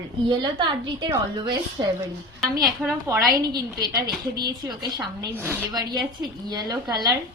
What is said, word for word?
Yellow তো আদ্রিতের always favourite. আমি এখনো পরাইনি কিন্তু এটা রেখে দিয়েছি ওকে, সামনে বিয়ে বাড়ি আছে, ইয়েলো কালার